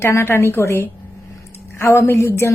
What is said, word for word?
টানাটানি করে আওয়ামী লীগ যেন